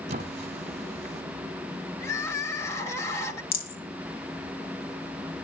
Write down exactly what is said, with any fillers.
(no speech)